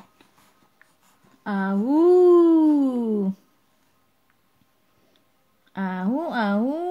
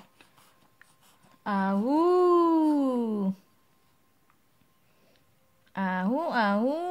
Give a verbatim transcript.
Awu. Awu, awu.